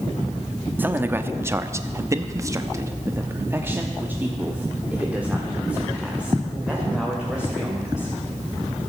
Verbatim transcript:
Some lithographic charts have been constructed with a perfection which equals, if it does not become surpassed, that of our terrestrial maps.